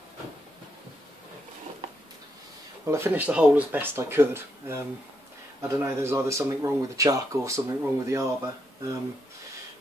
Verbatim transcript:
Well, I finished the hole as best I could. Um, I don't know, there's either something wrong with the chuck or something wrong with the arbor. Um,